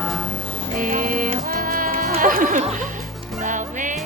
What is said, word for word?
네. 와. 그다음에